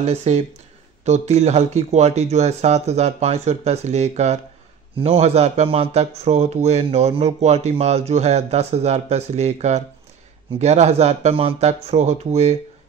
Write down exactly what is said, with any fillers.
से तो तिल हल्की क्वालिटी जो है सात हज़ार पाँच सौ रुपये से लेकर नौ हज़ार रुपये मान तक फ़रोख्त हुए। नॉर्मल क्वालिटी माल जो है दस हज़ार रुपये से लेकर ग्यारह हज़ार रुपये मान तक फ़रोख्त हुए।